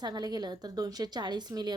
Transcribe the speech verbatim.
सांगायला गेलं तर दोनशे चाळीस मिलियन